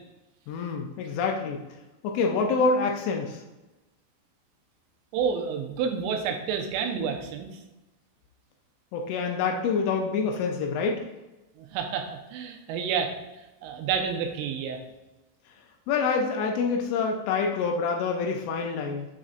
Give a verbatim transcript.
Hmm, exactly. Okay, what about accents? Oh, uh, good voice actors can do accents. Okay, and that too without being offensive, right? Yeah, uh, that is the key. Yeah. Well, I, I think it's a tightrope, rather a very fine line.